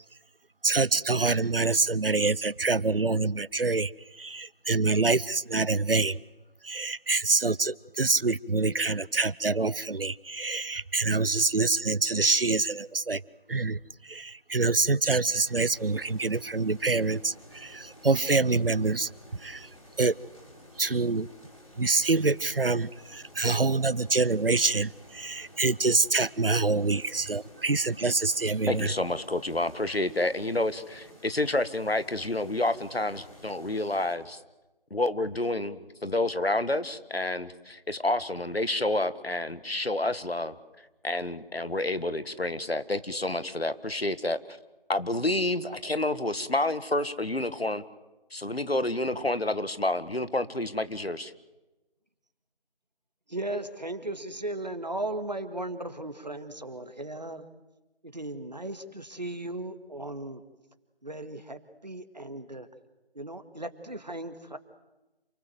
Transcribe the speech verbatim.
touch the heart and mind of somebody as I travel along in my journey, then my life is not in vain. And so to, this week really kind of topped that off for me. And I was just listening to the shears, and I was like, mm. you know, sometimes it's nice when you can get it from your parents or family members, but to receive it from a whole other generation, it just topped my whole week. So peace and blessings to everyone. Thank you so much, Coach Yvonne. Appreciate that. And, you know, it's it's interesting, right? Because, you know, we oftentimes don't realize what we're doing for those around us. And it's awesome when they show up and show us love, and, and we're able to experience that. Thank you so much for that. Appreciate that. I believe, I can't remember if it was Smiling first or Unicorn. So let me go to Unicorn, then I'll go to Smiling. Unicorn, please, mic is yours. Yes, thank you, Cecil, and all my wonderful friends over here. It is nice to see you on very happy and, uh, you know, electrifying fr-